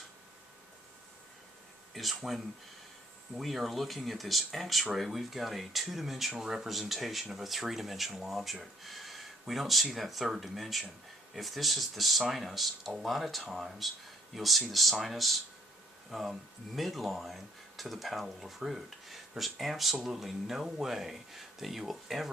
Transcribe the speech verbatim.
is when we are looking at this X-ray, we've got a two-dimensional representation of a three-dimensional object. We don't see that third dimension. If this is the sinus, a lot of times you'll see the sinus um, midline to the palatal root. There's absolutely no way that you will ever